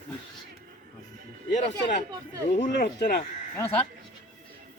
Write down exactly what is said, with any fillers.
এর হচ্ছে না, রুহুলের হচ্ছে না কেন স্যার?